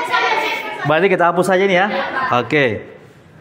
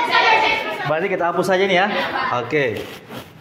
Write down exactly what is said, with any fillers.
Berarti kita hapus saja nih ya. Oke.